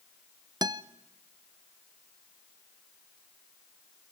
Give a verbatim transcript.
(no speech)